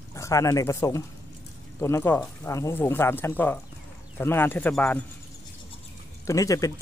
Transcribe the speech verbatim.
อาคารอเนกประสงค์ตัวนั้นก็หลังสูงๆสามชั้นก็สำนักงานเทศบาลตัวนี้จะเป็น